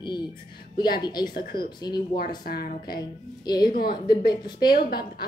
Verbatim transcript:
eggs. We got the Ace of Cups, any water sign, okay? Yeah, it's going, the, the spell's about, I